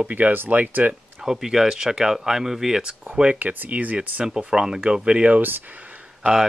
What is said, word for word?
Hope you guys liked it. Hope you guys check out iMovie. It's quick, it's easy, it's simple for on-the-go videos. Uh,